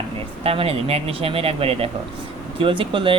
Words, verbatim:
তার মানে ম্যাগনেসিয়ামের একবারে দেখো কি বলছে,